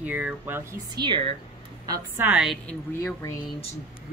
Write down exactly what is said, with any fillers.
here while he's here outside and rearrange and